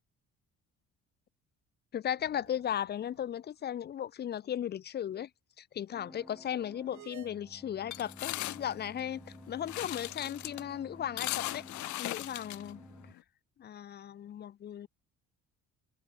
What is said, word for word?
Thực ra chắc là tôi già rồi nên tôi mới thích xem những bộ phim nó thiên về lịch sử ấy. Thỉnh thoảng tôi có xem mấy cái bộ phim về lịch sử Ai Cập ấy. Dạo này hay mấy hôm trước mới xem phim à, Nữ hoàng Ai Cập đấy. Nữ hoàng à, một